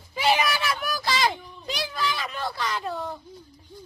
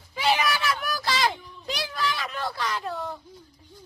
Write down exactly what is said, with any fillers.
Fiz no avocado! Fiz no avocado!